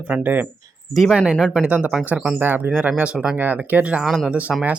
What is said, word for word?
Friend Deepa என்னை invite பண்ணி தான் அந்த ஃபங்க்ஷனுக்கு வந்தேன் அப்படின்னு ரம்யா சொல்கிறாங்க. அதை கேட்டுட்டு ஆனந்த் வந்து செம்மையாக